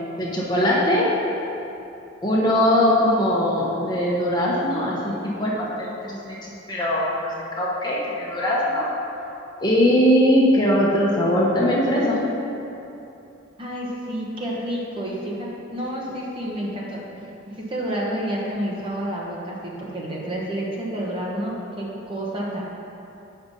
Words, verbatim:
de chocolate, uno como de durazno, así tipo el pastel tres leches, pero pues el cupcake de durazno, y ¿qué otro sabor? También fresa. Ay, sí, qué rico. Y fíjate, no, sí, sí, me encantó. Dijiste durazno y ya se me hizo agua la boca, sí, porque el de tres leches de durazno, qué cosa tan.